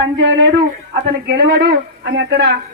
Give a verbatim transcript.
పనిచేయలేదు, అతను గెలవడు అని అక్కడ